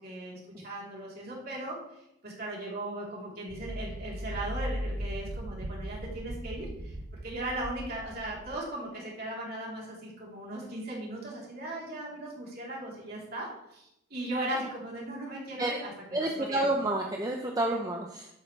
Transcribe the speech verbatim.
que escuchándolos y eso, pero, pues claro, llegó como quien dice el el celador, el el que es como de: "Bueno, ya te tienes que ir", porque yo era la única, o sea, todos como que se quedaban nada más así como unos quince minutos, así de: "Ay, ya, vi los murciélagos y ya está", y yo era así como de: "No, no me quiero ir", hasta que Quería nos disfrutarlo subieron. más, quería disfrutarlo más.